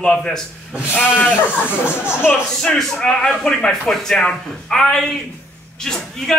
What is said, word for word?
Love this. Uh, look, Seuss, uh, I'm putting my foot down. I just, you guys.